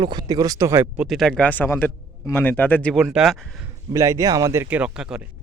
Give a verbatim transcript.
ক্ষতিগ্রস্ত হয় প্রতিটা গাছ আমাদের মানে তাদের জীবনটা বিলাই দিয়ে আমাদেরকে রক্ষা করে।